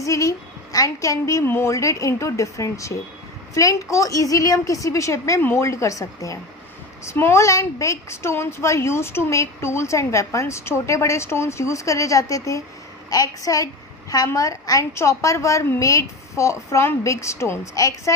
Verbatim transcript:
easily and can be molded into different shape. Flint को easily हम किसी भी शेप में मोल्ड कर सकते हैं. Small and big stones were used to make tools and weapons. छोटे बड़े stones यूज़ करे जाते थे. Axe head, hammer and chopper were made for, from big stones. Axe head